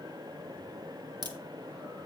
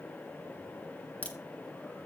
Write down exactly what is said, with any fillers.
(no speech)